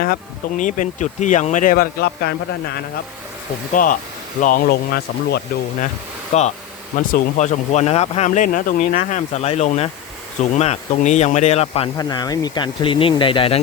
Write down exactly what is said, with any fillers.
นะครับตรงนี้เป็นจุดที่ยังไม่ได้รับการพัฒนานะครับผมก็ลองลงมาสำรวจดูนะก็มันสูงพอสมควรนะครับห้ามเล่นนะตรงนี้นะห้ามสไลด์ลงนะสูงมากตรงนี้ยังไม่ได้รับการพัฒนาไม่มีการคลีนนิ่งใดๆทั้ง